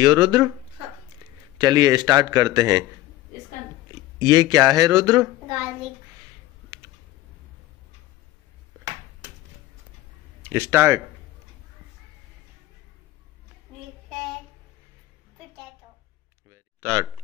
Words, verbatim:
यो रुद्र, चलिए स्टार्ट करते हैं। इसका ये क्या है रुद्र? गार्लिक। स्टार्ट। स्टार्ट।